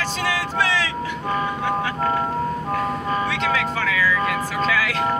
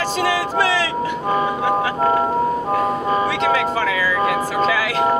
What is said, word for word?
Passionate me. We can make fun of arrogance, okay?